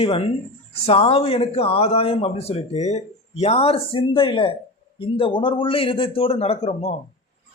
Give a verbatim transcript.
இவன் சாவு எனக்கு ஆதாயம் அப்படின்னு சொல்லிட்டு யார் சிந்தையில் இந்த உணர்வுள்ள இருதயத்தோடு நடக்கிறோமோ